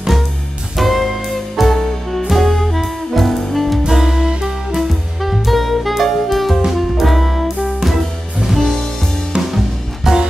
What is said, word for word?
(no speech)